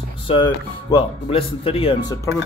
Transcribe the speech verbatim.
So, well, less than thirty ohms, so probably